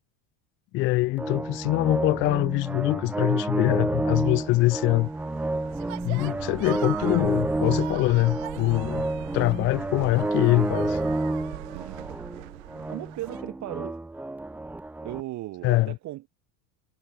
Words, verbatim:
E aí, todo mundo assim, ó, vamos colocar lá no vídeo do Lucas pra gente ver a- as músicas desse ano. E pra você ver como que, o- como você falou, né? O trabalho ficou maior que ele, quase. É uma pena que ele parou. Eu até É,